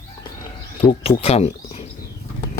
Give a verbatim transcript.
ทุกทุกขั้น